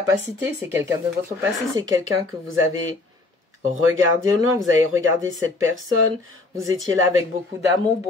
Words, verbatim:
capacité, c'est quelqu'un de votre passé, c'est quelqu'un que vous avez regardé au loin, vous avez regardé cette personne, vous étiez là avec beaucoup d'amour,